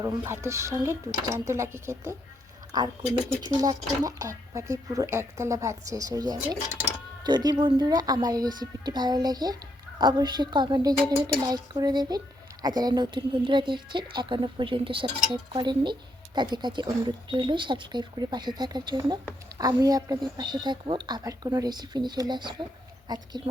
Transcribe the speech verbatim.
গরম ভাতের সঙ্গে দুর্দান্ত লাগে খেতে। আর কোনো কিছুই লাগবে না, এক পাতে পুরো একতলা ভাত শেষ হয়ে যাবে। যদি বন্ধুরা আমার এই রেসিপিটি ভালো লাগে অবশ্যই কমেন্টে জানাবেন, তো লাইক করে দেবেন। আর যারা নতুন বন্ধুরা দেখছেন এখনও পর্যন্ত সাবস্ক্রাইব করেননি তাদের কাছে অনুরোধ রইল সাবস্ক্রাইব করে পাশে থাকার জন্য। আমিও আপনাদের পাশে থাকবো, আবার কোনো রেসিপি নিয়ে চলে আসবো। আজকের